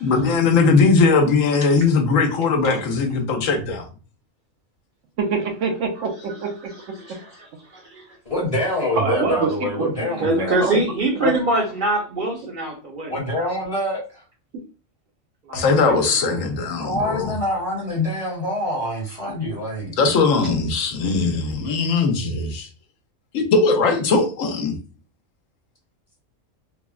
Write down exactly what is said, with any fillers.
But then the nigga D J will be in here. He's a great quarterback because he can throw check down. What down was that? Uh, was he, what down was that? Because he, he pretty much knocked Wilson out the way. What down was that? I think that was second down. Why is they not running the damn ball? Like, fuck you. Like, that's what I'm saying. Man, I'm just, he threw it right to him.